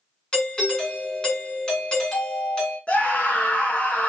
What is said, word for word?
(no speech)